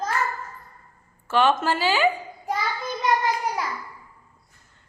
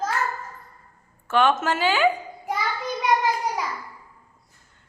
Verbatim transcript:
cup माने